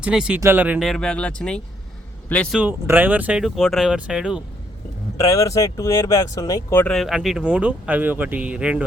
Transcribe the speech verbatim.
వచ్చినాయి. సీట్లలో రెండు ఎయిర్ బ్యాగులు వచ్చినాయి. ప్లస్ డ్రైవర్ సైడ్ కో driver side driver side two air bags ఉన్నాయి. కో డ్రైవర్ అంటే ఇటు మూడు, అవి ఒకటి రెండు